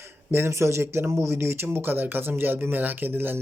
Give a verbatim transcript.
Benim söyleyeceklerim bu video için bu kadar. Kasım Celbi merak edilen